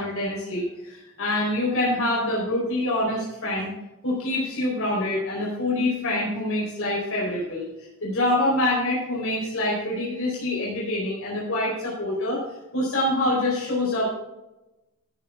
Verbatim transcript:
simultaneously. And you can have the brutally honest friend who keeps you grounded, and the foodie friend who makes life favorable, the drama magnet who makes life ridiculously entertaining, and the quiet supporter who somehow just shows up